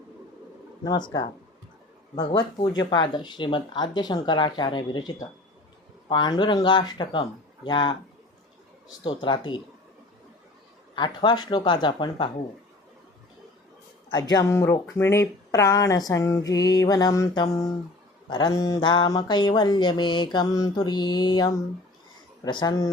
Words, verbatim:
नमस्कार. भगवत पूज्यपाद श्रीमद आद्य शंकराचार्य विरचित पांडुरंगाष्टकम या स्तोत्रातील आठवा श्लोक आज आपण पाहू. अजं रुक्मिणी प्राणसंजीवनं तं परंधाम कैवल्यमेकं तुरीयं प्रसन्न